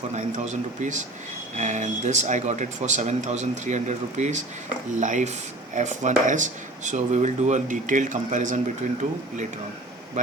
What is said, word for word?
for nine thousand rupees, and this I got it for seven thousand three hundred rupees, Life F one S. So we will do a detailed comparison between two later on.